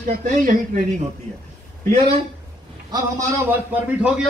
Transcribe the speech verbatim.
कहते हैं, यही ट्रेनिंग होती है। क्लियर है? अब हमारा वर्क परमिट हो गया।